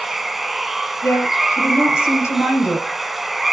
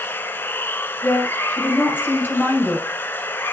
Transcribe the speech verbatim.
Yet he did not seem to mind it.